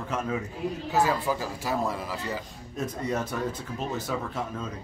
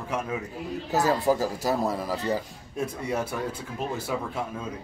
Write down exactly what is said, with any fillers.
continuity. Because they haven't fucked up the timeline enough yet. It's yeah, it's a, it's a completely separate continuity.